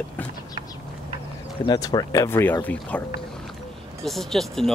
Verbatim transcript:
And that's for every R V park. This is just to know